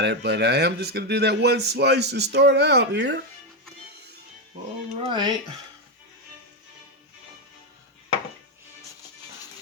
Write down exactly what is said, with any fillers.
But I am just going to do that one slice to start out here. All right.